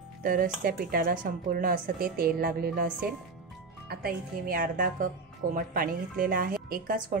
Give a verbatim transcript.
तरच त्या पिठाला संपूर्ण असं ते तेल लागलेलं असेल। आता इथे मी अर्धा कप कोमट पाणी घेतलेलं आहे। एकाच